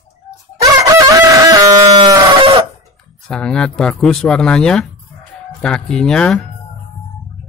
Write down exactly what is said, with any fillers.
Sangat bagus warnanya, kakinya